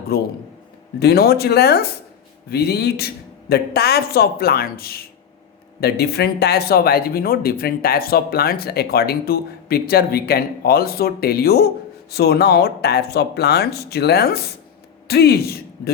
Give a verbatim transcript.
grown. Do you know, children? We read the types of plants. The different types of, as we know, different types of plants according to picture we can also tell you. So now types of plants, children. Trees. Do